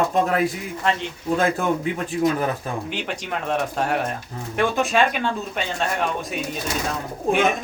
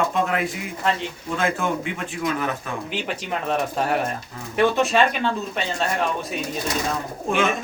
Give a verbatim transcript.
ਆਪਾਂ ਕਰਾਈ ਸੀ ਹਾਂਜੀ ਉਹਦਾ ਇੱਥੋਂ ਵੀਹ ਪੱਚੀ ਮਿੰਟ ਦਾ ਰਸਤਾ ਵਾ ਵੀਹ ਪੱਚੀ ਮਿੰਟ ਦਾ ਰਸਤਾ ਹੈਗਾ ਆ ਤੇ ਉੱਥੋਂ ਸ਼ਹਿਰ ਕਿੰਨਾ ਦੂਰ ਪੈ ਜਾਂਦਾ ਹੈਗਾ ਉਸ ਏਰੀਏ ਤੋਂ ਜਿੱਦਾਂ ਹੁਣ